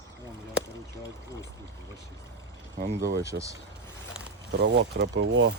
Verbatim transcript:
Вон, я, короче, ось тут расчистил. А ну давай сейчас. Трава, крапива.